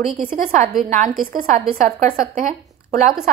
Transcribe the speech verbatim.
पूरी किसी के साथ भी, नान किसी के साथ भी सर्व कर सकते हैं। पुलाव के साथ